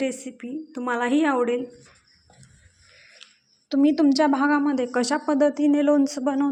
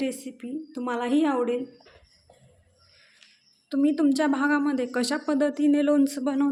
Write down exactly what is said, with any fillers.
Recipe तुम्हालाही आवडेल. तुम्ही तुमच्या भागामध्ये कशा पद्धतीने लोणचं बनवता